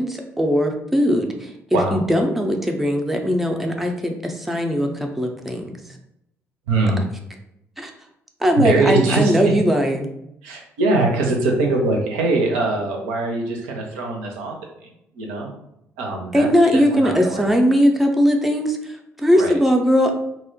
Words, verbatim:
or food. If you Wow. don't know what to bring, let me know and I could assign you a couple of things. Mm. Like I'm like, Very "I I know you interesting. lying." Yeah, 'cause it's a thing of like, "Hey, uh, why are you just kinda throwing this onto me?" You know? Um, And that's not you're definitely gonna not gonna work. assign me a couple of things? First of Right. all, girl